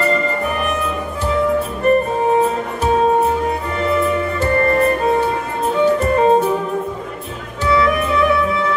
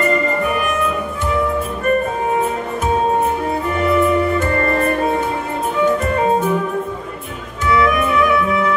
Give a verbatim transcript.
(no speech)